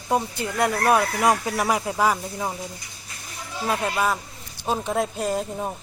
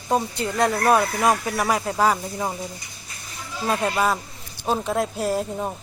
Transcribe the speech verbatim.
ต้มจืดแล้วเลยน้อยพี่น้องเป็นน้ำไม้ไผ่บ้านนะพี่น้องเลยน้ำไม้ไผ่บ้านอ้นก็ได้แพ้พี่น้อง